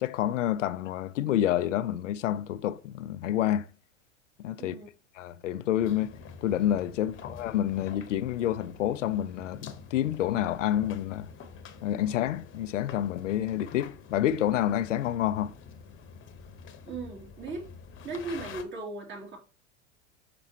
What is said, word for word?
chắc khoảng ờ, tầm ờ, chín mười giờ gì đó mình mới xong thủ tục ờ, hải quan. Đó, thì à, thì tôi mới- tôi định là sẽ khoảng, ờ, mình ờ, di chuyển vô thành phố xong mình ờ, kiếm chỗ nào ăn mình ờ, ăn sáng ăn sáng xong mình mới đi tiếp. Bà biết chỗ nào nó ăn sáng ngon ngon không? Ừ, biết. Nếu như mà dự trù tầm khoảng